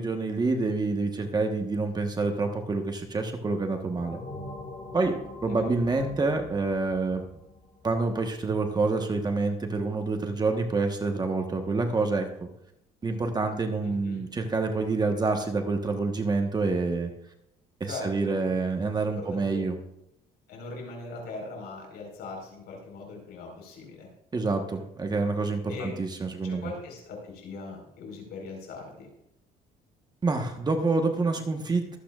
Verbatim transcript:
giorni lì devi devi cercare di di non pensare troppo a quello che è successo, a quello che è andato male. Poi probabilmente, ehm, quando poi succede qualcosa solitamente per uno, due, tre giorni puoi essere travolto da quella cosa, ecco. L'importante è non cercare poi di rialzarsi da quel travolgimento e e Certo, salire e andare un po' quello meglio. e non rimanere a terra, ma rialzarsi in qualche modo il prima possibile. Esatto, è che è una cosa E importantissima secondo c'è me. qualche strategia che usi per rialzarti? Mah, dopo dopo una sconfitta